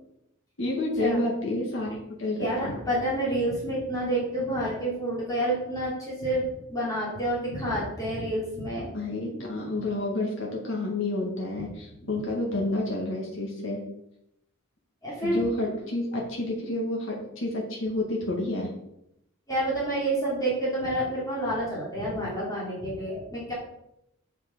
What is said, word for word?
ये भी ट्रेंड क्या? लगती है सारे होटल के यार अंदर। पता है, मैं रील्स में इतना देखती हूँ बाहर के फूड का, यार इतना अच्छे से बनाते हैं और दिखाते हैं रील्स में। भाई काम ब्लॉगर्स का तो काम ही होता है, उनका तो धंधा चल रहा है इस चीज से। या फिर जो हर चीज अच्छी दिख रही है वो हर चीज अच्छी होती थोड़ी है। यार, मतलब मैं ये सब देख के तो मेरा मेरे को लालच आ जाता है यार बाहर का खाने के लिए। मैं क्या